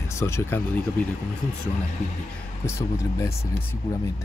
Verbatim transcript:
sto cercando di capire come funziona, quindi questo potrebbe essere sicuramente